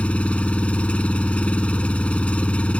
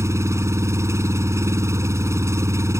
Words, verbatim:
(no speech)